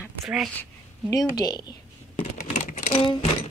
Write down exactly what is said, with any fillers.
fresh new day. Mm.